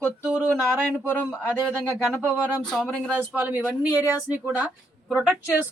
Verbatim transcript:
కొత్తూరు, నారాయణపురం, అదేవిధంగా గణపవరం, సోమలింగరాజపాలెం ఇవన్నీ ఏరియాస్ ని కూడా ప్రొటెక్ట్ చేసుకు